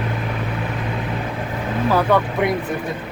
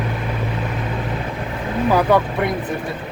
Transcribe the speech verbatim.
Numa, toca o prende,